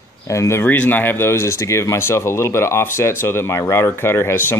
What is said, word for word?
And the reason I have those is to give myself a little bit of offset so that my router cutter has some